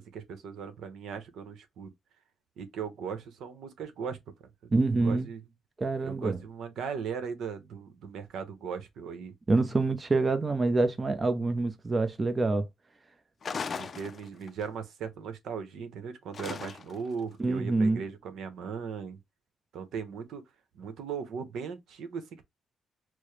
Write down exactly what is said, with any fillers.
assim, que as pessoas olham pra mim e acham que eu não escuto. E que eu gosto são músicas gospel, cara. Eu gosto Uhum. de, eu gosto Caramba. de uma galera aí da- do, do mercado gospel aí. Eu não sou muito chegado, não, mas acho mais... algumas músicas eu acho legal. Porque me, me gera uma certa nostalgia, entendeu? De quando eu era mais novo, que eu ia pra Uhum. igreja com a minha mãe. Então tem muito, muito louvor bem antigo, assim, que